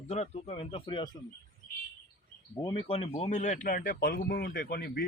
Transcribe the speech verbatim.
పొద్దున తూకం ఎంత ఫ్రీ వస్తుంది. భూమి కొన్ని భూమిలో ఎట్లా అంటే పలుగు భూమి ఉంటాయి, కొన్ని